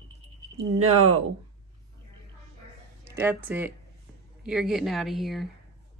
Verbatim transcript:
No. That's it. You're getting out of here.